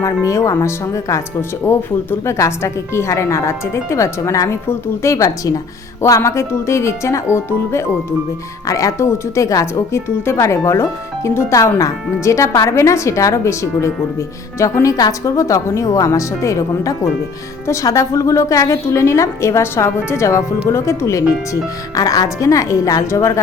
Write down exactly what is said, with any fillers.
আমার মেয়েও আমার সঙ্গে কাজ করছে, ও ফুল তুলবে, গাছটাকে কি হারে নাড়াচ্ছে দেখতে পাচ্ছ, মানে আমি ফুল তুলতেই পারছি না, ও আমাকে তুলতেই দিচ্ছে না, ও তুলবে ও তুলবে। আর এত উঁচুতে গাছ ও কি তুলতে পারে বলো? কিন্তু তাও না, যেটা পারবে না সেটা আরও বেশি করে করবে। যখনই কাজ করব তখনই ও আমার সাথে এরকমটা করবে। তো সাদা ফুলগুলোকে আগে তুলে নিলাম, এবার সব হচ্ছে জবা ফুলগুলোকে তুলে নিচ্ছি। আর আজকে না এই লাল জবার